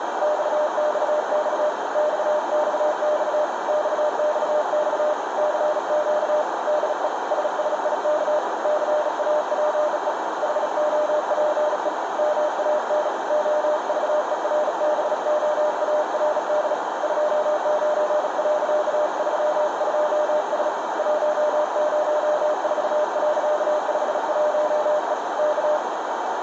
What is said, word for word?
(no speech)